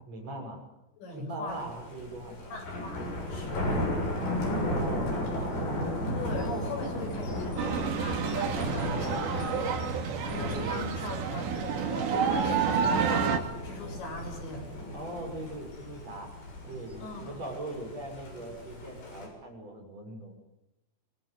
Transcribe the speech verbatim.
明白吗？对，明白了这一段。漫画是。对，然后我后面就会开始蜘蛛侠那些。哦，对对，蜘蛛侠，对，我小时候也在那个推荐台看过很多那种